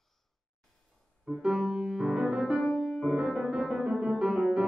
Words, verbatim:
(no speech)